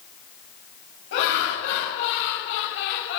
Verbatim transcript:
(no speech)